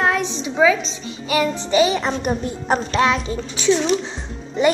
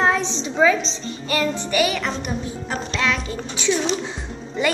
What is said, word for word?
Guys, it's the Bricks, and today I'm gonna be unbagging two